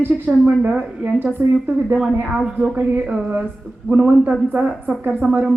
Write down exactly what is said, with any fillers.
शिक्षण मंडळ यांच्या संयुक्त विद्यमाने आज जो काही गुणवंतांचा सत्कार समारंभ